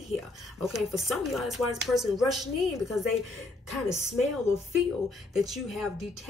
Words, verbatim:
here. Okay, for some of y'all, that's why this person rushing in, because they kind of smell or feel that you have detached